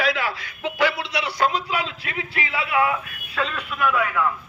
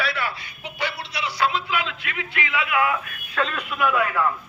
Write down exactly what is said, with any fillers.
ఆయన ముప్పై మూడున్నర సంవత్సరాలు జీవించి ఇలాగా సెలవిస్తున్నాడు ఆయన.